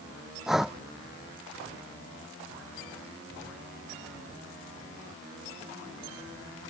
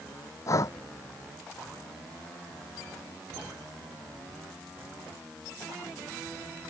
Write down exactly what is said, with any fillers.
(no speech)